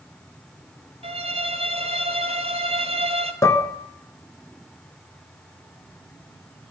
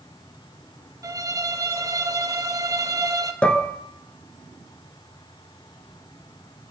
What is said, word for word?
(no speech)